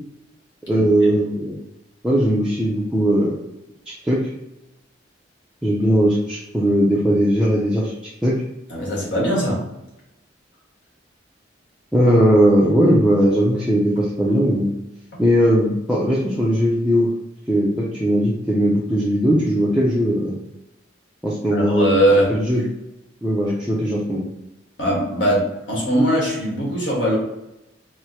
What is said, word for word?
Euh, ouais, j'aime aussi beaucoup euh, TikTok. J'aime bien parce que je trouve euh, des fois des heures et des heures sur TikTok. Euh, ouais, bah, j'avoue que c'est des fois c'est pas bien. Mais, mais, euh, par- restons sur les jeux vidéo. Parce que toi, tu m'as dit que tu aimais beaucoup les jeux vidéo. Tu joues à quel jeu euh, en ce moment? Alors, Enfin, euh, quel jeu? Ouais, voilà, tu joues à quel jeu en ce moment? ah, bah, en ce moment-là, je suis beaucoup sur Valo.